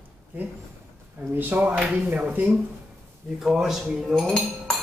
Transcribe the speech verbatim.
Okay? And we saw iodine melting because we know